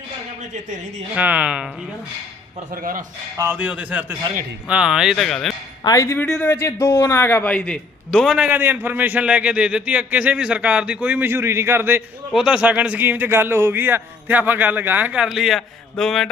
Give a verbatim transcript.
ਕਰਕੇ ਆਪਣੇ ਚੇਤੇ ਰਹਿੰਦੀ ਹੈ ਨਾ ਹਾਂ ਠੀਕ ਹੈ ਨਾ ਪਰ ਸਰਕਾਰਾਂ ਆਪਦੇ ਉਹਦੇ ਸਿਰ ਤੇ ਸਾਰੀਆਂ ਠੀਕ ਹਾਂ ਇਹ ਤਾਂ ਗੱਲ ਹੈ ਅੱਜ ਦੀ ਵੀਡੀਓ ਦੇ ਵਿੱਚ ਇਹ ਦੋ ਨਾਗ ਆ ਬਾਈ ਦੇ ਦੋਵਾਂ ਨਾਗਾਂ ਦੀ ਇਨਫੋਰਮੇਸ਼ਨ ਲੈ ਕੇ ਦੇ ਦਿੱਤੀ ਆ ਕਿਸੇ ਵੀ ਸਰਕਾਰ ਦੀ ਕੋਈ ਮਸ਼ਹੂਰੀ ਨਹੀਂ ਕਰਦੇ ਉਹ ਤਾਂ ਸਗਨ ਸਕੀਮ 'ਚ ਗੱਲ ਹੋ ਗਈ ਆ ਤੇ ਆਪਾਂ ਗੱਲ ਗਾਂਹ ਕਰ ਲਈ ਆ ਦੋ ਮਿੰਟ